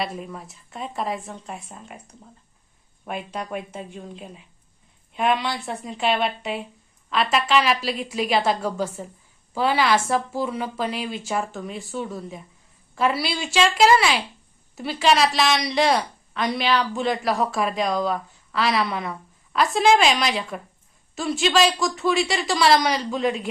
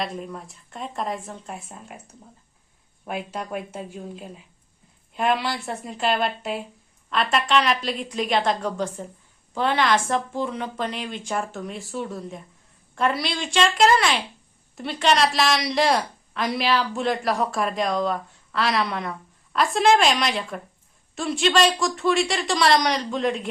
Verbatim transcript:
लागले माझ्या, काय करायचं काय सांगायचं तुम्हाला, वैताग वैताग घेऊन गेलाय. ह्या माणसासनी काय वाटतंय आता कानातलं घेतले की आता गप बसेल, पण असं पूर्णपणे विचार तुम्ही सोडून द्या. कारण मी विचार केला नाही, तुम्ही कानातलं आणलं आणि मी बुलेटला होकार द्यावा आणा म्हणा असं नाही बाय माझ्याकडं. तुमची बायको थोडी तरी तुम्हाला म्हणाल बुलेट घे.